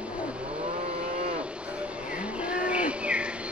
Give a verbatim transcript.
(no speech)